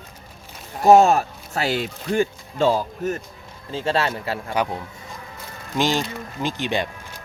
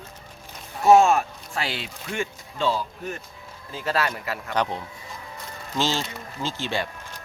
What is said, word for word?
ก็ใส่พืชดอกพืชอันนี้ก็ได้เหมือนกันครับครับผมมีมีกี่แบบ